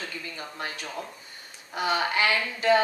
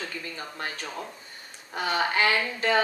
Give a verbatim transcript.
giving up my job. Uh, and uh,